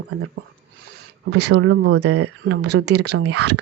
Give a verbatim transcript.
உட்காந்துருப்போம். அப்படி சொல்லும்போது நம்மளை சுற்றி இருக்கிறவங்க யாருக்கு